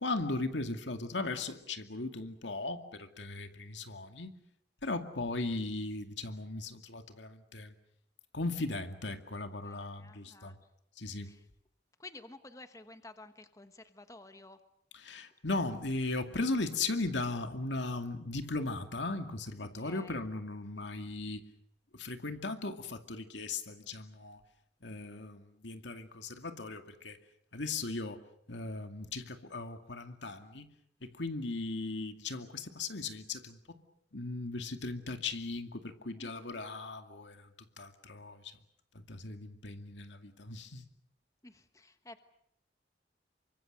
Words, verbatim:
Quando ho ripreso il flauto traverso ci è voluto un po' per ottenere i primi suoni, però poi diciamo mi sono trovato veramente confidente, ecco è la parola giusta. Confidenza. Sì, sì. Quindi comunque tu hai frequentato anche il conservatorio. No, e ho preso lezioni da una diplomata in Ok. conservatorio, però non ho mai frequentato, ho fatto richiesta, diciamo, eh, di entrare in conservatorio perché adesso io ehm, circa qu- ho quaranta anni e quindi, diciamo, queste passioni sono iniziate un po' mh, verso i trentacinque, per cui già lavoravo, era tutt'altro, diciamo, tanta serie di impegni nella vita. Eh,